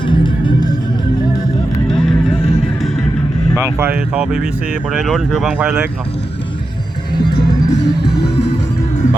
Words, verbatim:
บังไฟทอ พี วี ซี บ่ได้ล้นคือบังไฟเล็กเนาะ